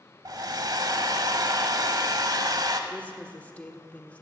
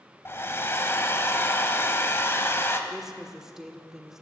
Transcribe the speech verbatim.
This was a state of things